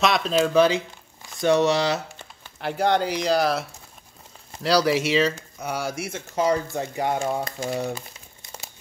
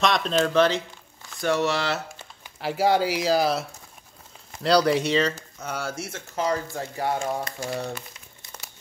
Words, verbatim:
Popping, everybody. So uh, I got a uh, mail day here. Uh, these are cards I got off of